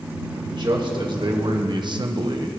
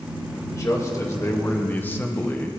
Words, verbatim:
Just as they were in the assembly,